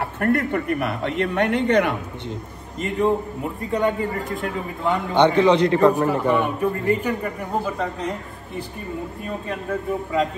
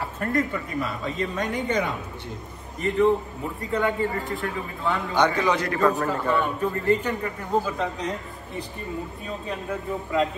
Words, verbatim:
अखंडित प्रतिमा, और ये मैं नहीं कह रहा हूँ, ये जो मूर्तिकला की दृष्टि से जो विद्वान लोग आर्कियोलॉजी डिपार्टमेंट ने कहा, जो विवेचन करते हैं वो बताते हैं कि इसकी मूर्तियों के अंदर जो प्राचीन